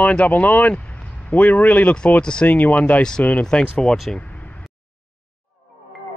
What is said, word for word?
nine double nine. We really look forward to seeing you one day soon, and thanks for watching.